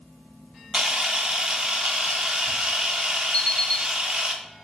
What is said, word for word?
(no speech)